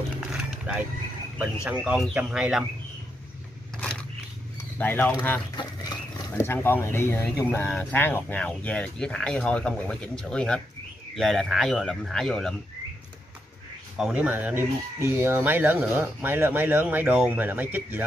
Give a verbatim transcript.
Đây, bình xăng con một trăm hai mươi lăm Đài Loan ha. Bình xăng con này đi nói chung là khá ngọt ngào, về là chỉ thả vô thôi, không cần phải chỉnh sửa gì hết. Về là thả vô là lụm, thả vô là lụm. Còn nếu mà đi, đi máy lớn nữa, máy lớn, máy lớn, máy đôn hay là máy chích gì đó